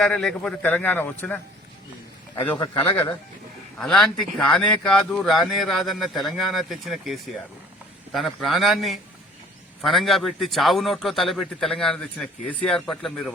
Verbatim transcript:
లేకపోతే తెలంగాణ వచ్చినా అది ఒక కల కదా. అలాంటి కానే కాదు రానే రాదన్న తెలంగాణ తెచ్చిన కేసీఆర్ తన ప్రాణాన్ని ఫణంగా పెట్టి చావు నోట్లో తలబెట్టి తెలంగాణ తెచ్చిన కేసీఆర్ పట్ల మీరు